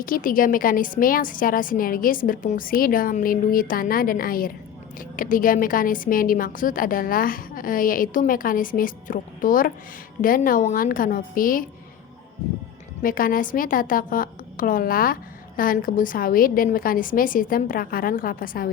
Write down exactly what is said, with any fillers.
memiliki tiga mekanisme yang secara sinergis berfungsi dalam melindungi tanah dan air. Ketiga mekanisme yang dimaksud adalah e, yaitu mekanisme struktur dan naungan kanopi, mekanisme tata kelola lahan kebun sawit, dan mekanisme sistem perakaran kelapa sawit.